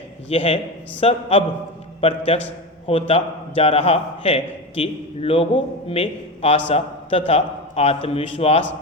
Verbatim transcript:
यह सब अब प्रत्यक्ष होता जा रहा है कि लोगों में आशा तथा आत्मविश्वास